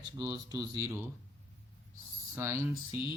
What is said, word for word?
goes to zero, sin c